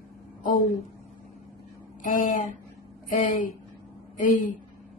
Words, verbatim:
U, E, I, I,